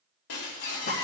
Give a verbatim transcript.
(no speech)